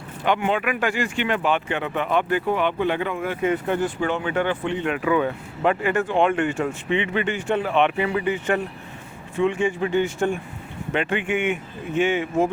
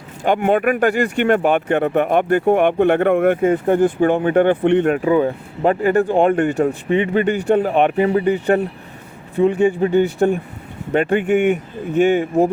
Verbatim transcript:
अब modern touches की मैं बात कर रहा था, आप देखो आपको लग रहा होगा कि इसका जो स्पीडोमीटर है फुली रेट्रो है, but it is all digital. Speed भी डिजिटल, आरपीएम भी डिजिटल, फ्यूल गेज भी डिजिटल, बैटरी की ये वो